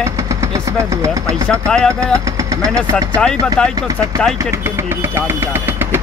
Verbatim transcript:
इसमें जो है पैसा खाया गया। मैंने सच्चाई बताई तो सच्चाई के लिए मेरी जान जा रही है।